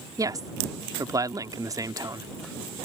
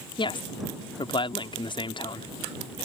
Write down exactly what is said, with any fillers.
Yes, replied Link in the same tone.